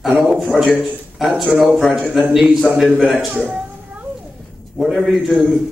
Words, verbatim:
an old project, add to an old project that needs that little bit extra. Whatever you do,